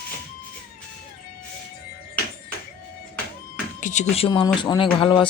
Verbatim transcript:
কিছু কিছু মানুষ অনেক ভালোবাসে।